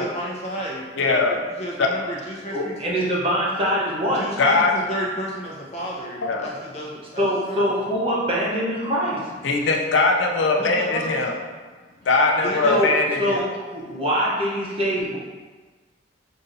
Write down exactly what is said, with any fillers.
Yeah. Because remember, Jesus Christ. And his divine side is what? Jesus God. Is the third person of the Father. Yeah. So, so who abandoned Christ? He that God never abandoned him. God never so, abandoned so him. Why did he say